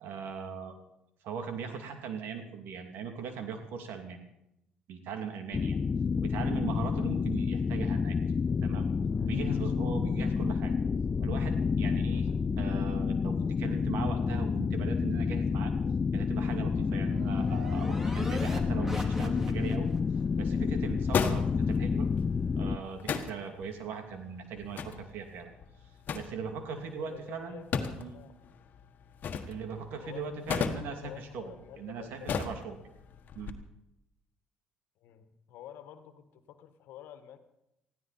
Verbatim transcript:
آه فهو كان بياخد حتى من ايام الكليه من ايام الكليه كان بياخد كورس الماني، بيتعلم الماني يعني، وبيتعلم المهارات اللي ممكن يحتاجها هناك. تمام. وبيجهز اسبوع وبيجهز كل حاجه. الواحد يعني ايه، آه لو كنت اتكلمت معاه وقتها وكنت بدات ان انا اجهز معاه، كانت هتبقى حاجه لطيفه يعني. انا اروح الكليه حتى لو مش عارف مجالي قوي، بس فكره الثوره او فكره الهجره، آه دي فكره كويسه الواحد كان محتاج ان هو يفكر فيها فعلا. بس اللي بفكر فيه دلوقتي فعلا اللي بفكر فيه دلوقتي فعلا ان انا اسافر شغل، ان انا اسافر تبع شغل. مم. مم. هو انا برضو كنت بفكر في حوار المانيا